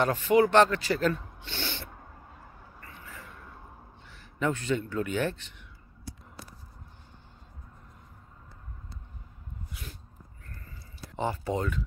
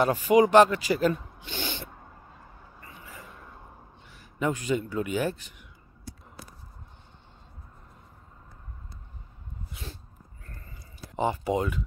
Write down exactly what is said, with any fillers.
Had a full bag of chicken. Now she's eating bloody eggs. Half boiled.